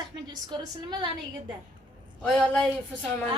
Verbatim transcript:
احمد اسكورسنا ما داني قدام. وي والله يفسهم